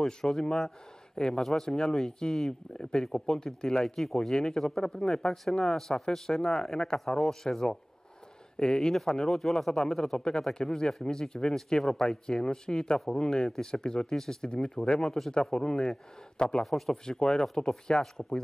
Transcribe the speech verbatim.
εισόδημα, ε, μας βάζει σε μια λογική περικοπών τη, τη λαϊκή οικογένεια και εδώ πέρα πρέπει να υπάρξει ένα σαφές, ένα, ένα καθαρό εδώ. Ε, είναι φανερό ότι όλα αυτά τα μέτρα τα οποία κατά καιρούς διαφημίζει η κυβέρνηση και η Ευρωπαϊκή Ένωση, είτε αφορούν ε, τις επιδοτήσεις στην τιμή του ρεύματος, είτε αφορούν ε, τα πλαφόν στο φυσικό αέριο, αυτό το φιάσκο που